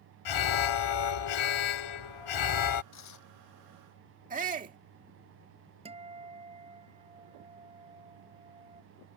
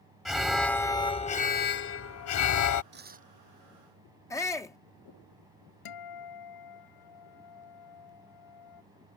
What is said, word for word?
Hey!